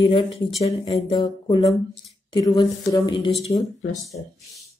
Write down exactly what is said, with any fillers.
Meerut region and the Kollam Thiruvananthapuram industrial cluster.